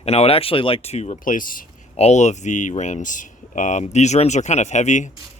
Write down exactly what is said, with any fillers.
And I would actually like to replace all of the rims. Um, these rims are kind of heavy.